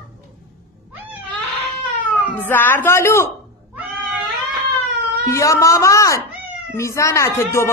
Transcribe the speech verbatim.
زردالو بیا مامان، میزنت دوباره.